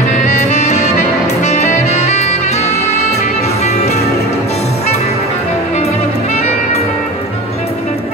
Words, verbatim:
(no speech)